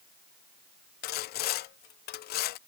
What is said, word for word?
(no speech)